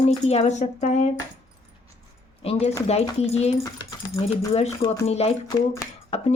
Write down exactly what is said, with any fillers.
करने की आवश्यकता है। एंजल्स गाइड कीजिए मेरे व्यूअर्स को अपनी लाइफ को अपने